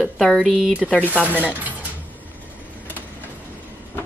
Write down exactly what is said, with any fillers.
thirty to thirty-five minutes.